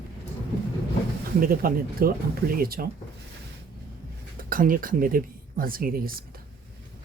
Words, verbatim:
매듭하면 더 안 풀리겠죠. 강력한 매듭이 완성이 되겠습니다.